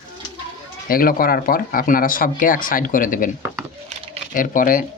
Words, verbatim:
এগুলো করার পর আপনারা সবকে এক সাইড করে দেবেন। এরপরে